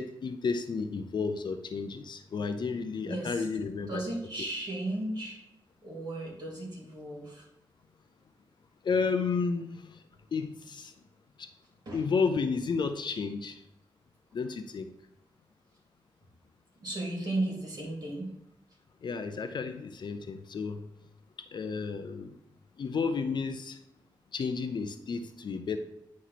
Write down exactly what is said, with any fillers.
if destiny evolves or changes, but I didn't really, I can't Yes. really remember Does that. it Okay. change or does it evolve? Um, it's evolving. Is it not change? Don't you think? So you think it's the same thing? Yeah, it's actually the same thing. So, um, evolving means changing a state to a better.